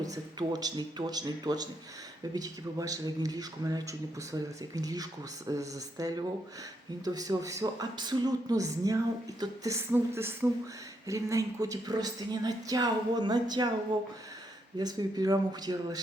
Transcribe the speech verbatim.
Це точний, точний, точний. Ви б тільки побачили, як він ліжко, мене чуть не посварилася, як він ліжко застелював. Він то все, все абсолютно зняв і то тиснув, тиснув, рівненько ті простині натягував, натягував. Я свою піжаму хотіла лише